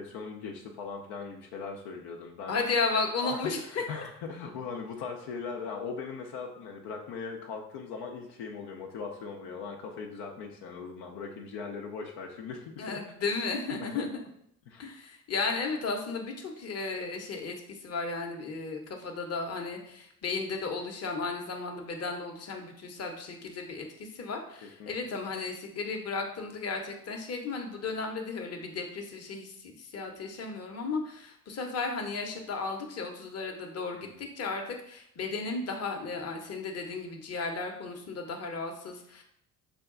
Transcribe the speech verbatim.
Depresyonum geçti falan filan gibi şeyler söylüyordum. Ben Hadi ya bak unutmuş. bu hani bu tarz şeyler, yani o benim mesela hani bırakmaya kalktığım zaman ilk şeyim oluyor, motivasyon oluyor. Lan kafayı düzeltmek için en azından bırakayım, ciğerleri boş ver şimdi. Değil mi? Yani evet aslında birçok e, şey etkisi var yani e, kafada da hani beyinde de oluşan aynı zamanda bedende oluşan bütünsel bir şekilde bir etkisi var. Evet Kesinlikle. ama hani sigarayı bıraktığımda gerçekten şeydim hani bu dönemde de öyle bir depresif şey hissi- hissiyatı yaşamıyorum ama bu sefer hani yaşı da aldıkça otuzlara da doğru gittikçe artık bedenim daha e, hani senin de dediğin gibi ciğerler konusunda daha rahatsız